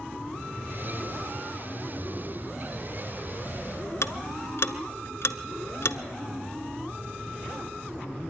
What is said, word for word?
(no speech)